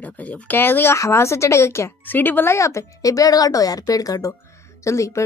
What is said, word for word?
कैसे हवा से चढ़ेगा क्या? सीढ़ी बनाई यहाँ पे। ये पेड़ काटो यार, पेड़ काटो जल्दी। पेड़